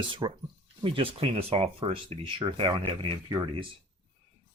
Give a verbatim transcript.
Let me just clean this off first to be sure that I don't have any impurities.